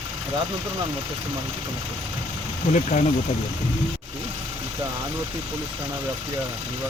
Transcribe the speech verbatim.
ಅದಾದ ನಂತರ ನಾನು ಮತ್ತಷ್ಟು ಮಾಹಿತಿ ಕೊನೆಗೆ ಕೊನೆಗೆ ಕಾರಣ ಗೊತ್ತಾಗಲಿಲ್ಲ. ಈಗ ಆನವತಿ ಪೊಲೀಸ್ ಠಾಣಾ ವ್ಯಾಪ್ತಿಯ ನಿವಾಸ